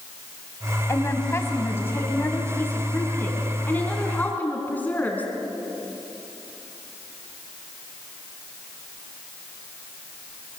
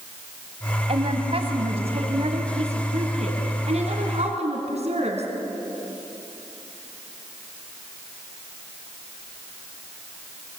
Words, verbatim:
and then pressing her to take another piece of fruit cake and another helping of preserves.